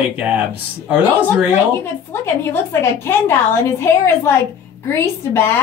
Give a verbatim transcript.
Fake abs. Are those real? Like you could flick him. He looks like a Ken doll, and his hair is like greased back.